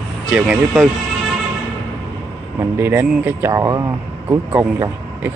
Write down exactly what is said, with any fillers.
Chiều ngày thứ tư mình đi đến cái chỗ cuối cùng rồi, cái